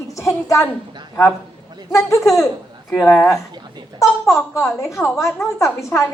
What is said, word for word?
เช่นกันครับนั่นก็คือคืออะไรฮะต้องบอกก่อนเลยค่ะว่านอกจากวิชา